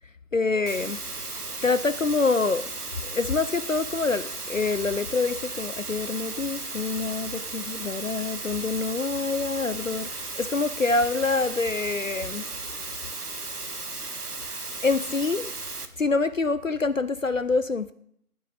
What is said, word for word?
Eh, trata como, es más que todo como la, eh, la letra dice como ayer me dijo nada temblará donde no haya ardor. Es como que habla de, en sí, si no me equivoco, el cantante está hablando de su